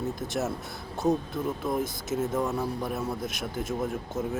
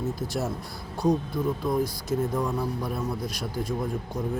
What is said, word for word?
নিতে চান খুব দ্রুত স্ক্রিনে দেওয়া নাম্বারে আমাদের সাথে যোগাযোগ করবেন।